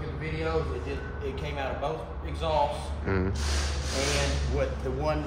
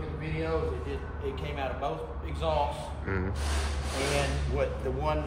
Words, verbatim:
videos, it just it came out of both exhausts. Mm-hmm. And what the one